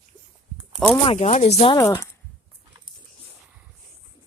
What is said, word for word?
Oh my god, is that a...